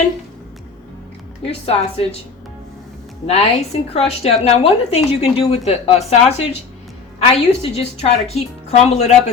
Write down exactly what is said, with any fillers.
your sausage, nice and crushed up. Now, one of the things you can do with the uh, sausage, I used to just try to keep crumble it up